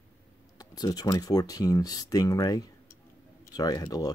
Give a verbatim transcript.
It's a twenty fourteen Stingray. Sorry, I had to look.